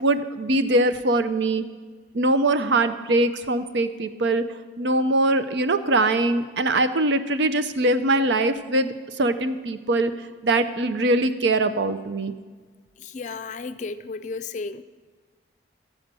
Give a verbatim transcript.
would be there for me. No more heartbreaks from fake people, no more, you know, crying. And I could literally just live my life with certain people that really care about me. Yeah, I get what you're saying.